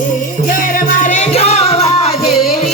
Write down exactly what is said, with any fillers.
ઘેર મારે જોવા જેવી